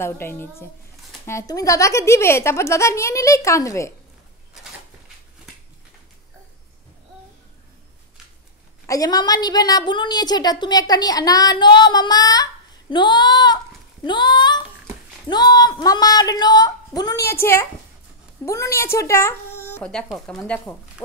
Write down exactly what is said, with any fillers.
উঠাই নিচ্ছে। হ্যাঁ তুমি দাদাকে দিবে, তারপর দাদা নিয়ে নিলেই কাঁদবে। এই যে মামা নিবে না, বুনু নিয়েছে এটা, তুমি একটা নিয়ে না। নো মামা, নো নো নো মামা, নো বুনু নিয়েছে, বুনু নিয়েছে ওটা। দেখো কেমন, দেখো